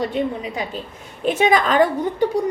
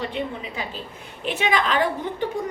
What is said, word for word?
সহজে মনে থাকে। এছাড়া আরও গুরুত্বপূর্ণ